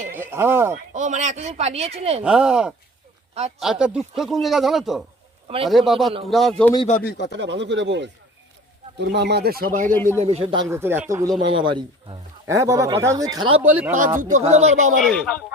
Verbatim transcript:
হ্যাঁ। ও মানে এতদিন পালিয়েছিলেন? হ্যাঁ। আচ্ছা। একটা দুঃখ কোন জায়গা জানো তো? আরে বাবা তোরা জমি পাবি, কথাটা ভালো করে বল। তোর মামাদের সবাই মিলে মিশে ডাক দিতে এতগুলো মামা বাড়ি। হ্যাঁ বাবা কথা যদি খারাপ বলি পাঁচ যুদ্ধ করে মারবা আমারে।